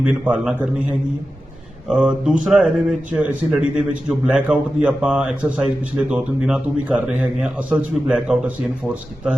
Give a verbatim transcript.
ਬਿਨ ਪਾਲਣਾ ਕਰਨੀ ਹੈਗੀ ਹੈ। ਦੂਸਰਾ ਇਹਦੇ ਵਿੱਚ ਇਸੇ ਲੜੀ ਦੇ ਵਿੱਚ ਜੋ ਬਲੈਕ ਆਊਟ ਦੀ ਆਪਾਂ ਐਕਸਰਸਾਈਜ਼ ਪਿਛਲੇ ਦੋ ਤਿੰਨ ਦਿਨਾਂ ਤੋਂ ਵੀ ਕਰ ਰਹੇ ਹੈਗੇ ਆ, ਅਸਲ 'ਚ ਵੀ ਬਲੈਕ ਆਊਟ ਅਸੀਂ ਇਨਫੋਰਸ ਕੀਤਾ